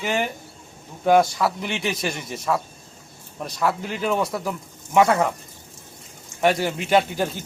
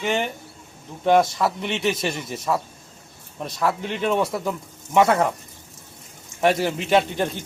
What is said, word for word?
দুটা সাত মিনিটে শেষ হয়েছে, সাত মানে সাত মিনিটের অবস্থা একদম মাথা খারাপ। মিটার টিটার কি